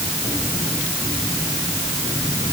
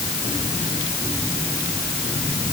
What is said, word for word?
(no speech)